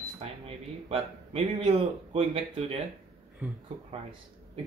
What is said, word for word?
next time maybe, but maybe we'll going back to the hmm. cook rice.